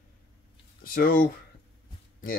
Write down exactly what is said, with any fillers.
So, yeah.